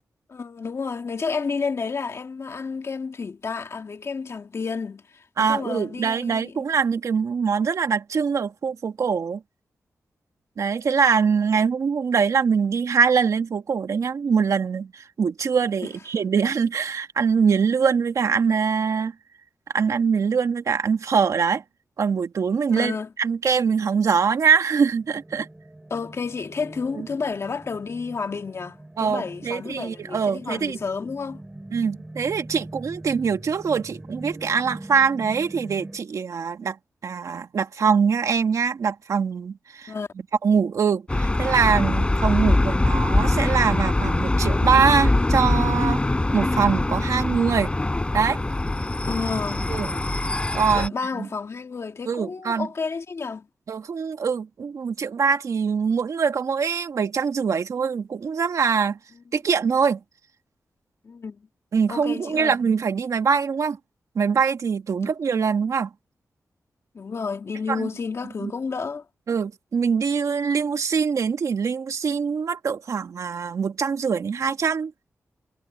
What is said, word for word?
Ờ, đúng rồi, ngày trước em đi lên đấy là em ăn kem thủy tạ với kem Tràng Tiền. Nói À chung là ừ, đi. đấy đấy cũng là những cái món rất là đặc trưng ở khu phố cổ. Đấy, thế là ngày hôm hôm đấy là mình đi hai lần lên phố cổ đấy nhá. Một lần buổi trưa để để, để ăn ăn miến lươn với cả ăn à, ăn ăn miến lươn với cả ăn phở đấy. Còn buổi tối mình lên Ờ, ăn kem mình hóng gió nhá. ok chị, thế thứ thứ bảy là bắt đầu đi Hòa Bình nhỉ? Thứ Ờ, bảy, thế sáng thứ bảy thì là mình sẽ ờ đi thế Hòa Bình thì sớm đúng không? ừ, thế thì chị cũng tìm hiểu trước rồi, chị cũng biết cái An Lạc Farm đấy thì để chị à, đặt à, đặt phòng nhá em nhá, đặt phòng Ờ, phòng ngủ. Ừ, thế là phòng ngủ của nó sẽ là vào khoảng một triệu ba cho một phòng có hai người đấy. ờ, Ừ. triệu Còn ba một phòng hai người, thế ừ cũng còn ok đấy chứ nhở? ừ, không ừ một triệu ba thì mỗi người có mỗi bảy trăm rưỡi thôi, cũng rất là tiết kiệm thôi. Ừ. Ừ, Ok không chị cũng như ơi, là mình phải đi máy bay đúng không, máy bay thì tốn gấp nhiều lần đúng không. đúng rồi, đi Còn limousine các thứ cũng đỡ. ừ, mình đi limousine đến thì limousine mất độ khoảng à, một trăm rưỡi đến hai trăm.